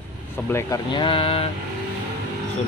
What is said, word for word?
Seblekernya